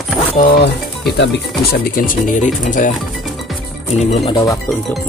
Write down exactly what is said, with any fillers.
atau kita bisa bikin sendiri, cuman saya ini belum ada waktu untuk